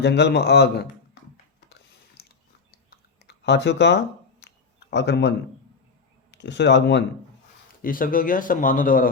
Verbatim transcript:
जंगल में आग, हाथियों का आक्रमण, सॉरी आगमन, ये सब हो गया सब मानव द्वारा